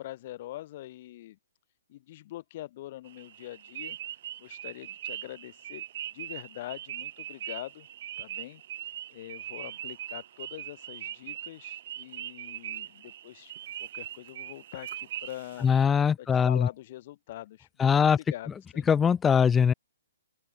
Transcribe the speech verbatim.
prazerosa e e desbloqueadora no meu dia a dia. Gostaria de te agradecer de verdade, muito obrigado, tá bem? Eh, vou aplicar todas essas dicas e depois, qualquer coisa, eu vou voltar aqui para Ah, pra te claro. falar dos resultados. Muito Ah, fica obrigado, tá? fica à vontade, né.